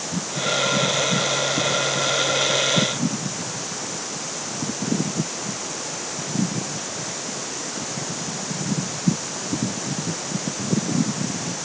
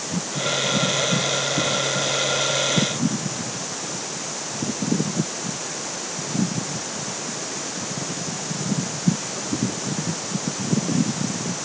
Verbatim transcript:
(no speech)